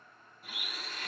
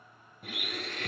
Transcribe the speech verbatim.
(no speech)